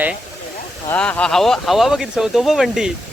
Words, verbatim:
हवा हवा बघितलं सोबतो वंडी